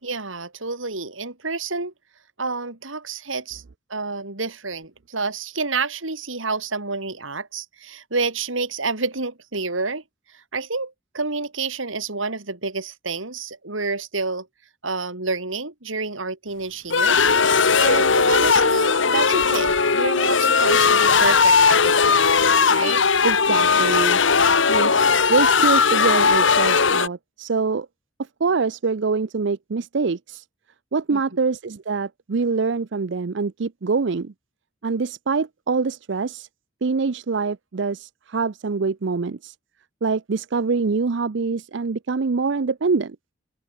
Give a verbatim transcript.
Yeah, totally. In person, um, talks hits um different. Plus, you can actually see how someone reacts, which makes everything clearer. I think communication is one of the biggest things we're still um learning during our teenage years. So, as a kid, you're not supposed to be perfect all the time, right? Exactly. And we're still figuring ourselves out. So, of course, we're going to make mistakes. What matters is that we learn from them and keep going. And despite all the stress, teenage life does have some great moments, like discovering new hobbies and becoming more independent.